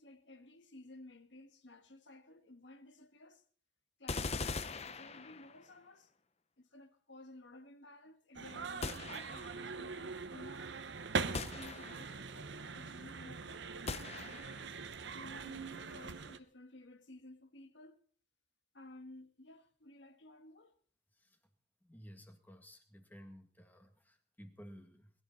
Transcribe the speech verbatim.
like every season maintains natural cycle. If one disappears, climate there will be more summers. It's gonna cause a lot of imbalance. If there are more winters, there will be more summers. Different favorite seasons for people. And yeah, would you like to add more? Yes, of course. Different uh, people